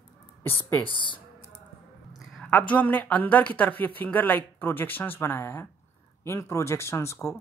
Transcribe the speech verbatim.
Space. अब जो हमने अंदर की तरफ ये फिंगर लाइक प्रोजेक्शंस बनाया है, इन प्रोजेक्शंस को